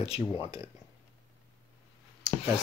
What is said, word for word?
that you wanted. That's